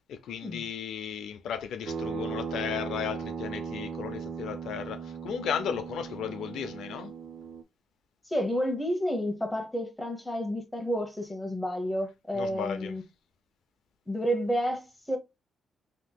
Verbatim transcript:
e Mm. quindi in pratica distruggono la Terra e altri pianeti colonizzati dalla Terra. Comunque Andor lo conosco, quello di Walt Disney, no? Sì, è di Walt Disney, fa parte del franchise di Star Wars, se non sbaglio. Non sbaglio. Ehm, dovrebbe essere.